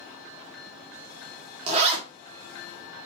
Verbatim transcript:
(no speech)